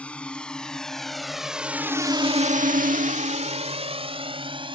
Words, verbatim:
(no speech)